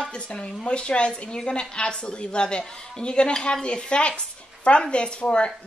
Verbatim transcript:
It's going to be moisturized, and you're going to absolutely love it. And you're going to have the effects from this for